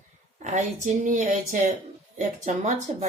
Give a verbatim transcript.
आ चीनी अछि एक चम्मच